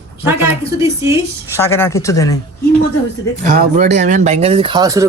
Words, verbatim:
শাকে আর কিছু দিছিস? শাকে আর কিছু দেনি। কি মজা হইছে দেখ। হ্যাঁ বুড়াটি আমি বাইঙ্গা দিদি খাওয়া শুরু